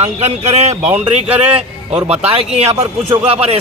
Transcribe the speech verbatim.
अंकन करें, बाउंड्री करें और बताएं कि यहाँ पर कुछ होगा पर